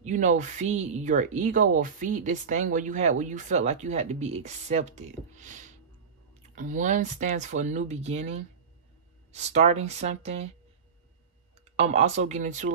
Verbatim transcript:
you know, feed your ego or feed this thing where you had, where you felt like you had to be accepted. One stands for a new beginning, starting something. I'm also getting to